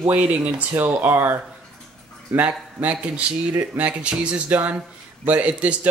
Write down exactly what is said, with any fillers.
waiting until our mac mac and cheese mac and cheese is done. But if this does